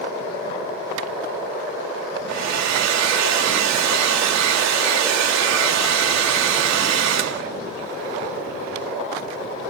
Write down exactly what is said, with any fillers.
(no speech)